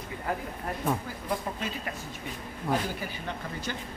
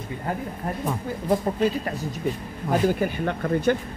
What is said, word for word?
هذه هذه باسبور بيتي تاع زنجبيل. هذا كان حلاق الرجال